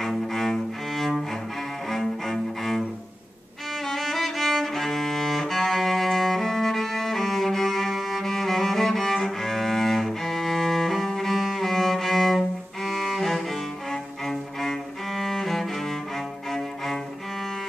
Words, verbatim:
(no speech)